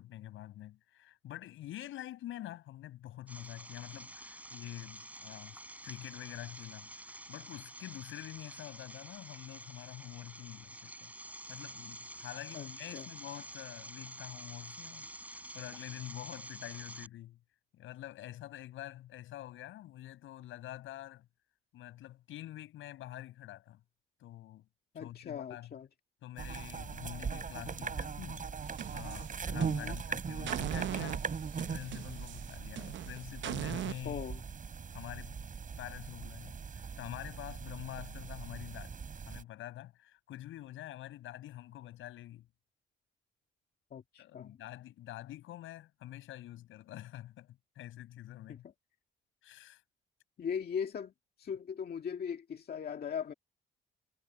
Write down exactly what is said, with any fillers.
छूटने के बाद में। बट ये लाइफ में ना हमने बहुत मजा किया, मतलब ये क्रिकेट वगैरह खेला। बट उसके दूसरे दिन ऐसा होता था ना, हम लोग हमारा होमवर्क ही नहीं करते थे। मतलब हालांकि मैं अच्छा। इसमें बहुत वीक था होमवर्क से, और अगले दिन बहुत पिटाई होती थी। मतलब ऐसा तो एक बार ऐसा हो गया, मुझे तो लगातार मतलब तीन वीक मैं बाहर ही खड़ा था। तो चौथी अच्छा बार अच्छा अच्छा। तो मेरे हिंदी की क्लास टीचर थी, राम मैडम करके, उन्होंने क्या किया, प्रिंसिपल को बुला लिया। प्रिंसिपल ने अपने ओ हमारे पेरेंट्स को बुलाया। तो हमारे पास ब्रह्मास्त्र था, हमारी दादी। हमें पता था कुछ भी हो जाए हमारी दादी हमको बचा लेगी। तो अच्छा। दादी दादी को मैं हमेशा यूज करता था ऐसी चीजों में। ये ये सब सुन के तो मुझे भी एक किस्सा याद आया।